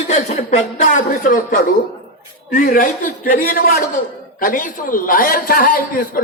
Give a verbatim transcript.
తెలిసిన పెద్ద ఆఫీసర్ వస్తాడు, ఈ రైతు తెలియని వాడు కనీసం లాయర్ సహాయం తీసుకుని